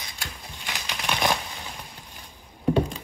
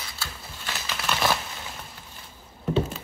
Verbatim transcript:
(no speech)